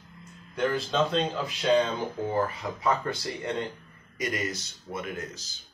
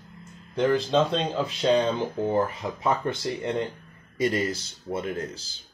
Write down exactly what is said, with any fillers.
There is nothing of sham or hypocrisy in it. It is what it is.